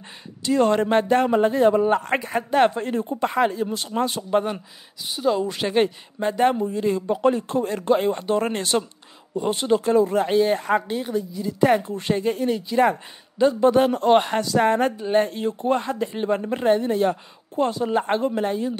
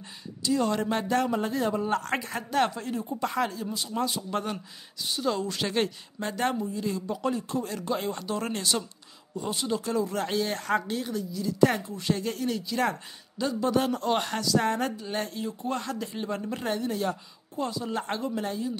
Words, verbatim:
tii hore maadaama laga yaabo lacag xad dhaaf ah inay ku baxaan iyo musuqmaasuq badan sida uu sheegay maadaama uu yiri boqol iyo kow ergo ay wax dooranayso wuxuu sidoo kale raaciyay xaqiiqda jiritaanka uu sheegay inay jiraan dad badan oo xasaanad leh iyo kuwa hadda xildhibaannimo raadinaya kuwaas oo lacago malaayiin